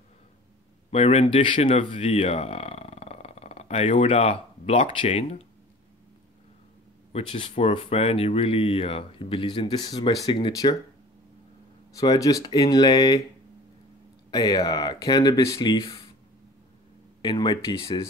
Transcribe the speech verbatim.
my rendition of the uh, IOTA blockchain, which is for a friend. He really uh, he believes in. This is my signature. So I just inlay a uh, cannabis leaf in my pieces.